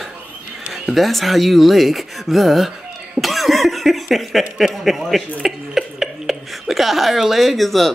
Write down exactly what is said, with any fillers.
That's how you lick the... Look how high her leg is up.